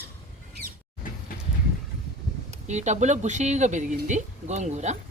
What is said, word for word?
ఈ టబ్బులో బుషీగా పెరిగింది గోంగూర.